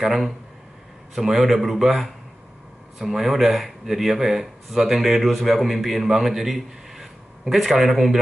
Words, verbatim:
sekarang semuanya udah berubah, semuanya udah jadi apa ya, sesuatu yang dari dulu sebenarnya aku mimpiin banget. Jadi mungkin sekalian aku mau bilang